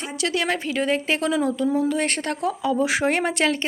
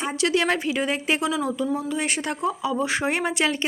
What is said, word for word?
আর যদি আমার ভিডিও দেখতে কোনো নতুন বন্ধু এসে থাকো অবশ্যই আমার চ্যানেলকে